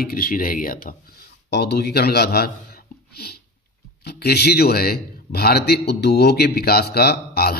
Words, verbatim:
कृषि रह गया था। औद्योगिकरण का आधार, कृषि जो है भारतीय उद्योगों के विकास का आधार